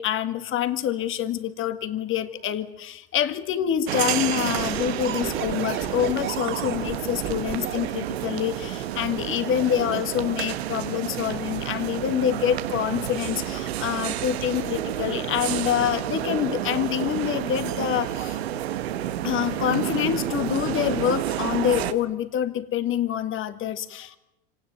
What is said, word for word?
and find solutions without immediate help. Everything is done uh, due to these homeworks. Homeworks also makes the students think critically, and even they also make problem solving, and even they get confidence uh, to think critically, and uh, they can and even they get the uh, confidence to do their work on their own without depending on the others.